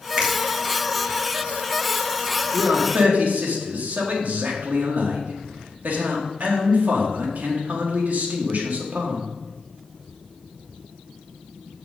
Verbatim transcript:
We are thirty sisters, so exactly alike, that our own father can hardly distinguish us apart.